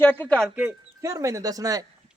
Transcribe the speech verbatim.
Check ਕਰਕੇ ਫਿਰ ਮੈਨੂੰ ਦੱਸਣਾ ਹੈ।